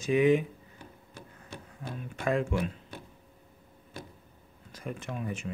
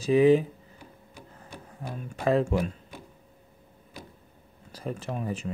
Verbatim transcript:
한 팔 분 설정을 해주면